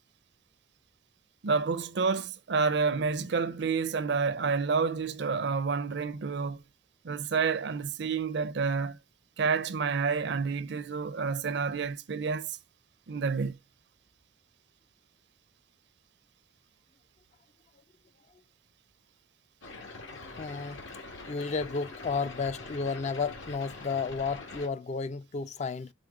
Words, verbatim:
The bookstores are a magical place, and I, I love just uh, wandering to the side and seeing that uh, catch my eye, and it is a scenario experience in the way. Uh, Usually, a book or best you are never knows the what you are going to find.